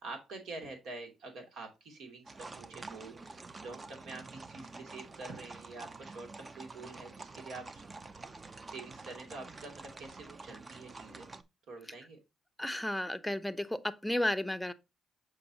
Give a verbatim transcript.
आपका क्या रहता है अगर आपकी सेविंग्स का पूछे गोल, लॉन्ग टर्म में आप इस चीज़ के लिए सेव कर रहे हैं या आपका शॉर्ट टर्म कोई गोल है जिसके लिए आप सेविंग्स कर रहे हैं, तो आपका मतलब कैसे वो चलती है चीज़ें? थोड़ा बताएँगे? हाँ, अगर मैं देखो अपने बारे में अगर